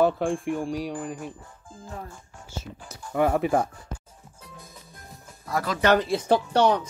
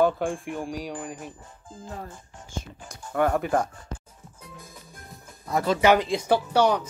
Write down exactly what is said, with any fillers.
barcode for your me or anything? No. Shoot. Alright, I'll be back. Ah, God damn it, you stop dancing.